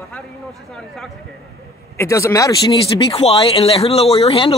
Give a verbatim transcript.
How do you know she's not intoxicated? It doesn't matter. She needs to be quiet and let her lower your hand.